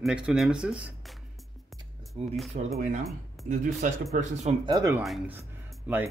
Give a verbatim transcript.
next to Nemesis. Let's move these two out of the way now. Let's do psychical persons from other lines, like